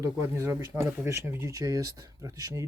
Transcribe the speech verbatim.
dokładnie zrobić, no ale powierzchnia, widzicie, jest praktycznie